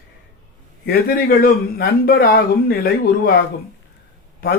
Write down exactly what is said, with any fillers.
எதிரிகளும் நண்பராகும் நிலை உருவாகும்.